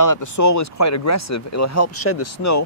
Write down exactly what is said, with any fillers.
Now that the sole is quite aggressive, it'll help shed the snow